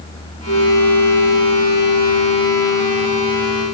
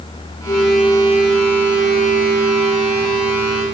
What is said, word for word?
(no speech)